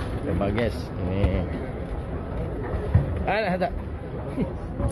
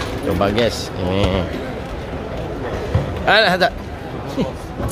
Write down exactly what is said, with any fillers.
Coba guys, ini. Ah, ada.